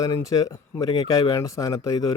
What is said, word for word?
പതിനഞ്ച് മുരിങ്ങയ്ക്കായി വേണ്ട സ്ഥാനത്ത് ഇതൊരു